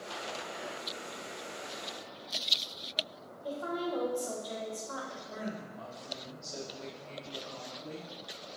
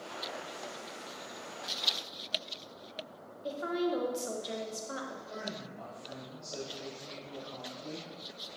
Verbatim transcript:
A fine old soldier is spotted. So to make things look lively,